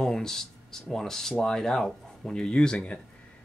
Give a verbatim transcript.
bones want to slide out when you're using it,